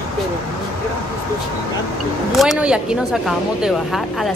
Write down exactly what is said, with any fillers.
Bueno, y aquí nos acabamos de bajar a la